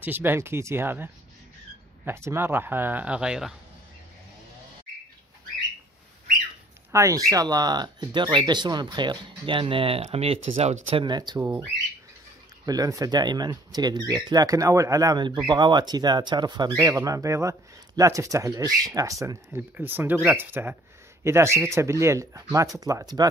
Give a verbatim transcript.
تشبه الكيتي هذا، احتمال راح اغيره. هاي ان شاء الله الدرة يبشرون بخير، لان عملية التزاوج تمت و... والانثى دائما تقعد البيت. لكن اول علامة الببغاوات اذا تعرفها بيضة ما بيضة لا تفتح العش، احسن الصندوق لا تفتحه. اذا شفتها بالليل ما تطلع تبات